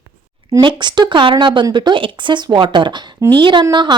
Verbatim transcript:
Next ಕಾರಣ ಬಂದ್ಬಿಟ್ಟು excess water. ನೀರನ್ನು